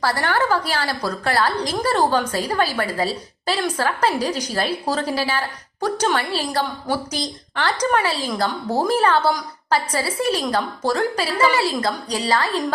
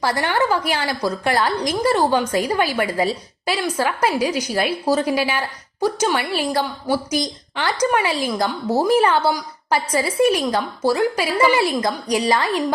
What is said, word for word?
பதினாறு வகையான பொருட்களால் லிங்க ரூபம் செய்து வழிபடுதல் பெரும் சிறப்பென்று ரிஷிகள் கூறுகின்றனர். புற்றுமண் லிங்கம் முத்தி, ஆற்றுமணல் லிங்கம் பூமி லாபம், பச்சரிசி லிங்கம் பொருள் பெருங்கம லிங்கம் எல்லா இன்ப